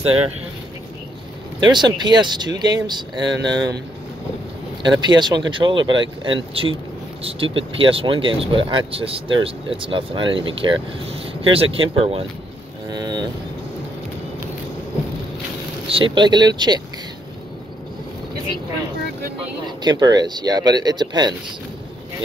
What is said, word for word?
there. There were some P S two games and um, and a P S one controller, but I and two stupid P S one games, but I just there's it's nothing. I didn't even care. Here's a Kemper one, uh, shaped like a little chick. Is it Kemper a good name? Kemper is, yeah, but it, it depends.